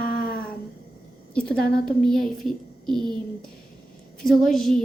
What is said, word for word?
a estudar anatomia e, e fisiologia.